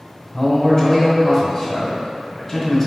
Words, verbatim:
No more Toledo Cosmos show. Gentlemen.